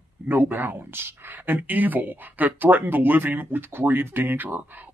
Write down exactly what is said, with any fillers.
no bounds, an evil that threatened the living with grave danger,